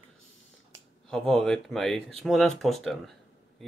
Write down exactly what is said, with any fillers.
har varit med i Smålandsposten.